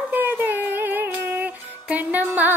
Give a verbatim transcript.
Kannamma